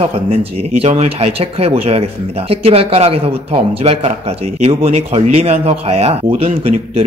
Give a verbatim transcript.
걷는지 이 점을 잘 체크해 보셔야겠습니다. 새끼발가락에서부터 엄지발가락까지 이 부분이 걸리면서 가야 모든 근육들이